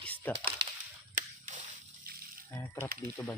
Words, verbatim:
isda. May trap dito ba?